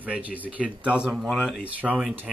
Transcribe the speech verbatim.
veggies. The kid doesn't want it. He's throwing